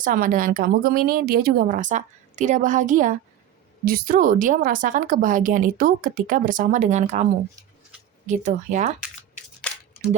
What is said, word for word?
Sama dengan kamu Gemini, dia juga merasa tidak bahagia. Justru dia merasakan kebahagiaan itu ketika bersama dengan kamu. Gitu ya.